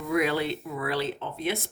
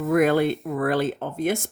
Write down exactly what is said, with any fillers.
really, really obvious.